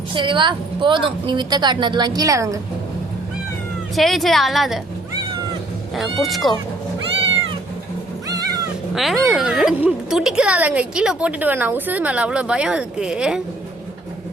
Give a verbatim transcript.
சரி வா போதும், நீ வித்த காட்டினதுலாம் கீழே இறங்கு. சரி சரி அழாத, பிடிச்சிக்கோ. துடிக்குதாதங்க, கீழே போட்டுட்டு வேணா, உசுது மேலே அவ்வளோ பயம் இருக்கு.